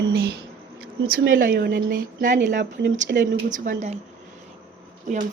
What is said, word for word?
ne ngithumela yona ne nani lapho nimtsheleni ukuthi uBandali uyam